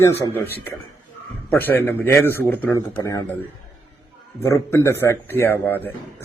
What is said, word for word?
ഞാൻ സന്തോഷിക്കണം. പക്ഷെ എൻ്റെ മുജാഹിദ് സുഹൃത്തിനോട് പറയാനുള്ളത് വെറുപ്പിന്റെ ഫാക്ടറി ആവാതെ